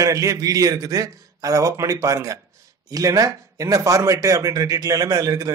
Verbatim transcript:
சேனல்லையே video இருக்குது, அதை open பண்ணி பாருங்க. இல்லைன்னா என்ன ஃபார்மேட்டு அப்படின்ற டீட்டெயில் எல்லாமே அதில் இருக்குது.